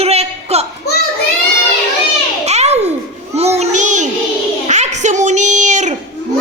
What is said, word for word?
رق أو منير. عكس منير